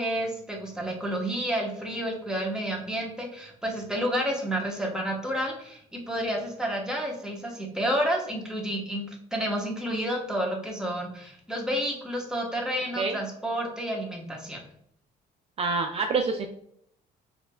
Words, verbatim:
te gusta la ecología, el frío, el cuidado del medio ambiente, pues este lugar es una reserva natural y podrías estar allá de seis a siete horas. Incluyi- in- tenemos incluido todo lo que son los vehículos, todo terreno, Ok. transporte y alimentación. Ah, ah, pero eso sí.